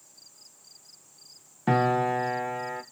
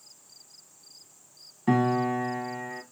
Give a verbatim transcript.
(no speech)